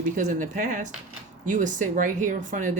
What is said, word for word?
because in the past, you would sit right here in front of